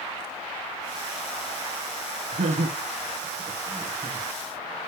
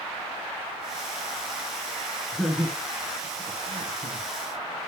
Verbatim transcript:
(no speech)